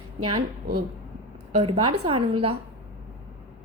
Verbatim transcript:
ഞാൻ ഒരുപാട് സാധനങ്ങൾ ഇതാ